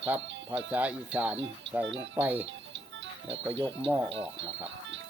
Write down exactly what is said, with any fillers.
ครับภาษาอีสานใส่ลงไปแล้วก็ยกหม้อออกนะครับ